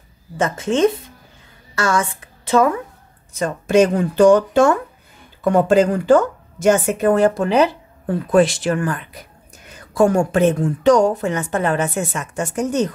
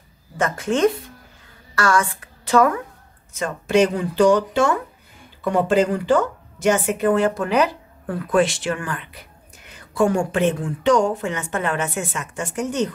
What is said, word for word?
the cliff? Asked Tom. So, preguntó Tom. Como preguntó, ya sé que voy a poner un question mark. Como preguntó, fue en las palabras exactas que él dijo.